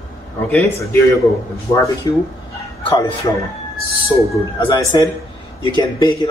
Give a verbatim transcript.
Okay, so there you go, the barbecue cauliflower. So good. As I said, you can bake it